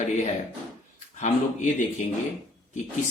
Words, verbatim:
ये है, हम लोग ये देखेंगे कि किस